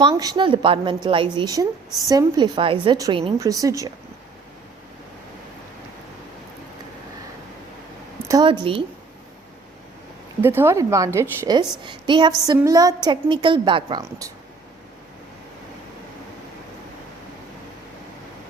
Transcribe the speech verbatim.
Functional departmentalization simplifies the training procedure. Thirdly, the third advantage is they have similar technical background.